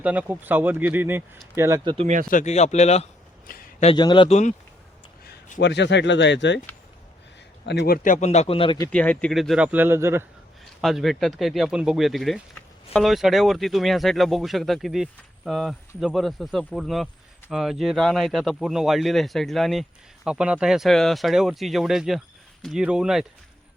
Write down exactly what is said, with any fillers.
त्यांना खूप सावधगिरीने यायला लागतं. तुम्ही असं की आपल्याला या जंगलातून वरच्या साईडला जायचं आहे आणि वरती आपण दाखवणार किती आहेत तिकडे. जर आपल्याला जर आज भेटतात काय ते आपण बघूया. तिकडे चालू सड्यावरती तुम्ही ह्या साईडला बघू शकता किती जबरदस्त असं पूर्ण जे रान आहे ते आता पूर्ण वाढलेलं आहे ह्या साईडला. आणि आपण आता ह्या स सड्यावरची जेवढ्या ज्या जी रोवणं आहेत